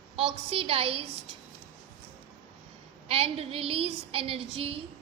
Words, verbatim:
oxidized and release energy